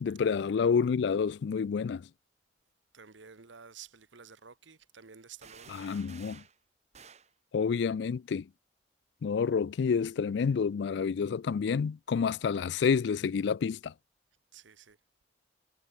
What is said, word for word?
Depredador la uno y la dos muy buenas. También las películas de Rocky, también de Stallone. Ah, no, obviamente. No, Rocky es tremendo, maravillosa también. Como hasta las seis le seguí la pista. Sí, sí.